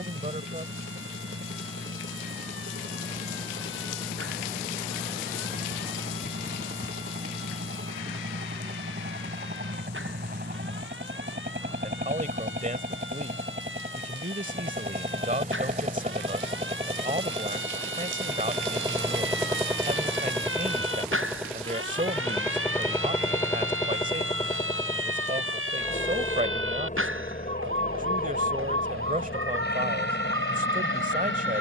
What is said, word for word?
Buttercup. And Polychrome dance with glee. We can do this easily, and the dogs don't get sick of us. All the blacks prancing about and making noise, having a kind of candy fest, and they are so amused that we often get past quite safely. This awful thing so frightened the officers that they drew their swords and rushed upon Files, who stood beside Shaggy